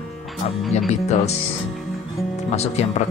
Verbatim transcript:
albumnya Beatles, termasuk yang pertama